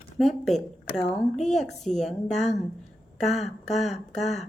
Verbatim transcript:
แม่เป็ดร้องเรียกเสียงดังกาบกาบกาบ